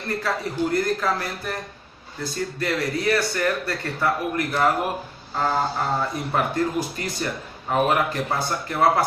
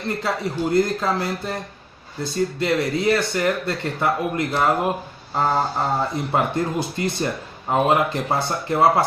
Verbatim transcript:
técnica y jurídicamente, es decir, debería ser de que está obligado a, a impartir justicia. Ahora, ¿qué pasa? ¿Qué va a pasar?